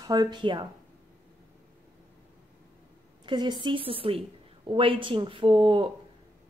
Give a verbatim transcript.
hope here. Because you're ceaselessly waiting for